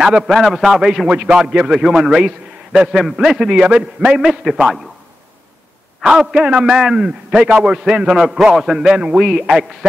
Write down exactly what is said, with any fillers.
Now, the plan of salvation which God gives the human race, the simplicity of it may mystify you. How can a man take our sins on a cross and then we accept